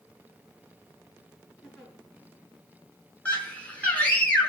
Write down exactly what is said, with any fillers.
(no speech)